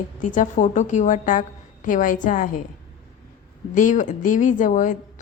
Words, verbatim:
तिचा फोटो किंवा टाक ठेवायचा आहे. देव देवीजवळ